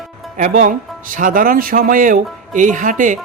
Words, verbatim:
এবং সাধারণ সময়েও এই হাটে